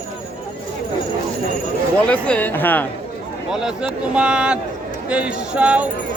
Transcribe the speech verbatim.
বলেছে হ্যাঁ বলেছে তোমার তেইশশো